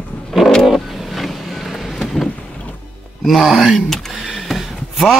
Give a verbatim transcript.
Nein! Was?